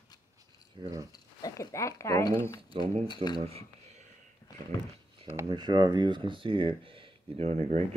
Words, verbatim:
Check it out. Look at that guy. Don't move, don't move too much. Try, try to make sure our viewers can see it. You're doing a great job.